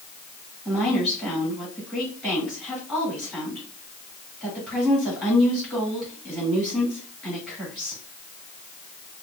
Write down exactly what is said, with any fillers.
The miners found what the Great Banks have always found, that the presence of unused gold is a nuisance and a curse.